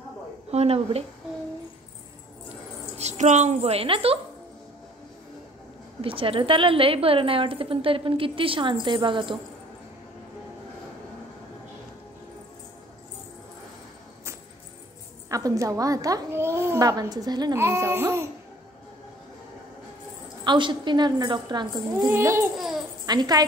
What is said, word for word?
हो ना बबडे, strong boy ना तू. बिचारा त्याला लय बरं नाही वाटते, पण तरी पण किती शांत आहे बघा तो. आपण जाऊ आता, बाबांचं झालं ना मग जाऊ. हा औषध पिणार ना डॉक्टर अंकल दिलं. आणि काय